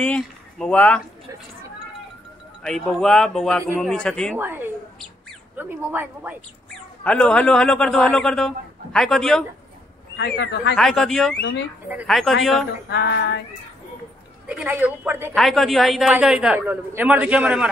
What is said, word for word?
बौआ आई बौआ बौआ को मम्मी छथिन। हेलो हेलो हेलो कर दो हेलो कर दो हाय कर दियो हाय कर दो हाय कर दियो हाय कर दियो हाय कर दियो हाय इधर इधर इधर एमर देखिए हमारे